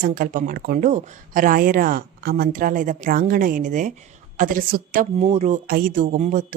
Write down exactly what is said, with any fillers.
ಸಂಕಲ್ಪ ಮಾಡಿಕೊಂಡು ರಾಯರ ಆ ಮಂತ್ರಾಲಯದ ಪ್ರಾಂಗಣ ಏನಿದೆ ಅದರ ಸುತ್ತ ಮೂರು ಐದು ಒಂಬತ್ತು